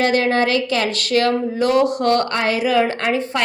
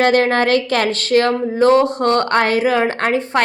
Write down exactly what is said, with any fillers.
देणारे कॅल्शियम, लोह, आयरन आणि